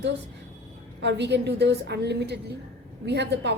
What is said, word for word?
those, or we can do those unlimitedly. We have the power